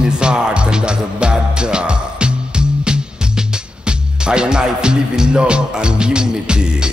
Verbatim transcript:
This art and that's a bad job. I and I live in love and unity.